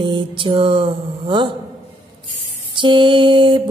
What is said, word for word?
J, J